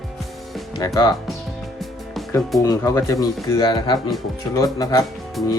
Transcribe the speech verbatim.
แล้วก็เครื่องปรุงเขาก็จะมีเกลือนะครับมีผงชูรสนะครับมี